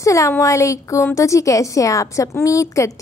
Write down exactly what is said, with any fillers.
अस्सलामुअलैकुम। तो जी कैसे हैं आप सब, उम्मीद करती